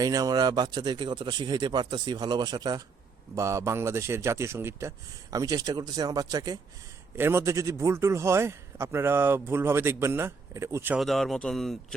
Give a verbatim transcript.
এই না আমরা বাচ্চাদেরকে কতটা শিখাইতে পারতাছি ভালোবাসাটা বা বাংলাদেশের জাতীয় সঙ্গীতটা। আমি চেষ্টা করতেছি আমার বাচ্চাকে। এর মধ্যে যদি ভুল টুল হয় আপনারা ভুলভাবে দেখবেন না, এটা উৎসাহ দেওয়ার মতন